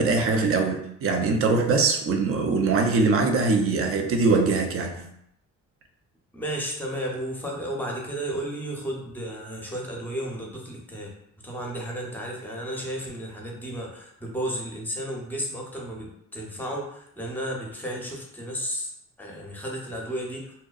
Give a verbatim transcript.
من اي حاجه في الاول. يعني انت روح بس، والم- والمعالج اللي معاك ده هي... هيبتدي يوجهك يعني. ماشي تمام. وفجأة وبعد كده يقول لي خد آه، شوية أدوية ومضادات الاكتئاب. وطبعا دي حاجة أنت عارف، يعني أنا شايف إن الحاجات دي ما بتبوظ الإنسان والجسم أكتر ما بتنفعه. لأن أنا بالفعل شفت ناس آه، يعني خدت الأدوية دي